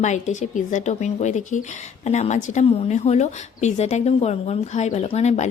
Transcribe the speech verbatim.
বাড়িতে এসে পিৎজাটা ওপেন করে দেখি মানে আমার যেটা মনে হলো পিৎজাটা একদম গরম গরম খাই ভালো, কারণ